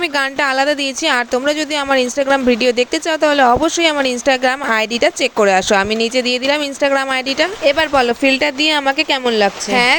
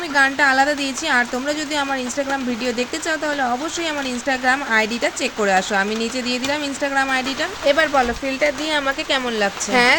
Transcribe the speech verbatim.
আমি গানটা আলাদা দিয়েছি। আর তোমরা যদি আমার ইনস্টাগ্রাম ভিডিও দেখতে চাও তাহলে অবশ্যই আমার ইনস্টাগ্রাম আইডিটা চেক করে আসো। আমি নিচে দিয়ে দিলাম ইনস্টাগ্রাম আইডিটা। এবার বলো ফিল্টার দিয়ে আমাকে কেমন লাগছে। হ্যাঁ